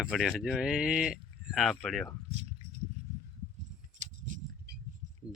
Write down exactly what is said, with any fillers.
પડ્યો જો એ આ પડ્યો